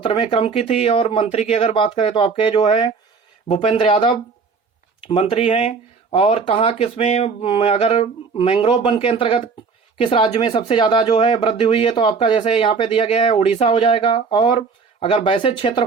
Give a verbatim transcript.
सत्रहवें क्रम की थी। और मंत्री की अगर बात करें तो आपके जो है भूपेंद्र यादव मंत्री हैं। और कहाँ किसमें अगर मैंग्रोव वन के अंतर्गत किस राज्य में सबसे ज़्यादा जो है वृद्धि हुई है, तो आपका जैसे यहाँ पे दिया गया है उड़ीसा हो जाएगा। और अगर वैसे क्षेत्र